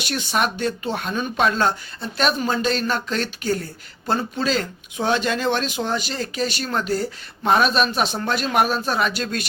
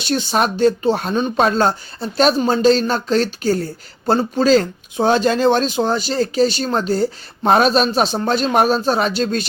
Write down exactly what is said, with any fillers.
साथ देत तो हाणून पाडला आणि त्याच मंडळींना कैद केले. पण पुढे सोळा जानेवारी सोळाशे एक्क्याऐंशी मध्ये महाराजांचा संभाजी महाराजांचा राज्याभिषेक